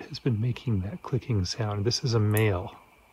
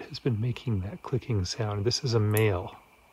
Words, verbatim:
has been making that clicking sound. This is a male.